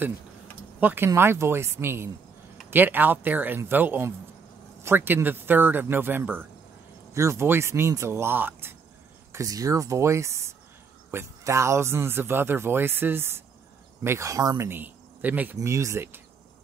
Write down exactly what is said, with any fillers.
And what can my voice mean? Get out there and vote on freaking the third of November. Your voice means a lot. Because your voice, with thousands of other voices, make harmony. They make music.